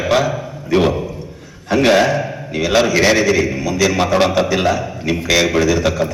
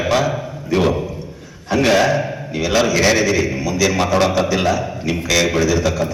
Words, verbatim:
ದೇವ ಹಂಗ ನೀವೆಲ್ಲರೂ ಹಿರಿಯರಿದ್ದೀರಿ, ಮುಂದೇನು ಮಾತಾಡೋಂಥದ್ದಿಲ್ಲ, ನಿಮ್ಮ ಕೈಯಾಗಿ ಬೆಳೆದಿರ್ತಕ್ಕಂಥ